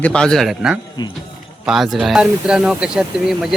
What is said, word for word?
ते पाच गाड्या आहेत ना, पाच गाड्या. मित्रांनो, कशात तुम्ही मजेत